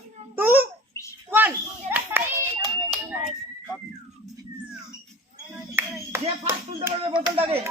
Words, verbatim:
two, one. যে first তুলতে পারবে বোতলটাকে